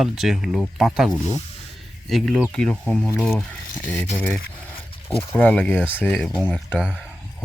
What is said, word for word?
আর যে হলো পাতাগুলো এগুলো কীরকম হলো এইভাবে কোকড়া লেগে আছে এবং একটা